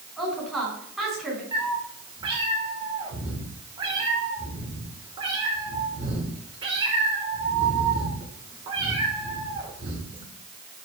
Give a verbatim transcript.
Oh, Papa, ask her.